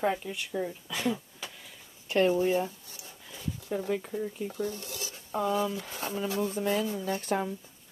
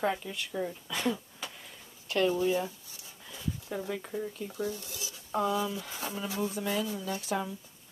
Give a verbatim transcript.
crack, you're screwed. Okay, well, yeah. Got a big critter keeper. Um, I'm gonna move them in, and next time